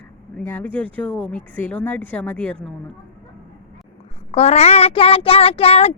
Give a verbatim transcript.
ഞാൻ വിചാരിച്ചു മിക്സിയിലൊന്ന് അടിച്ചാൽ മതിയായിരുന്നു എന്ന്. കുറേ ഇളക്കി ഇളക്കി ഇളക്കി ഇളക്കി